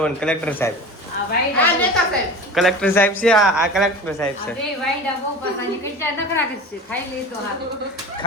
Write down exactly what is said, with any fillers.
collector સાહેબ collector સાહેબ છે આ કલેક્ટર સાહેબ છે